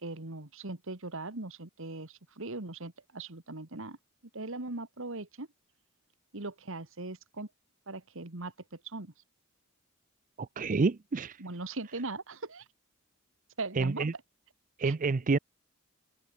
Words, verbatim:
él no siente llorar, no siente sufrir, no siente absolutamente nada. Entonces la mamá aprovecha y lo que hace es con- para que él mate personas. Ok. Como él no siente nada, o sea, él la En- en- mata. en- entiendo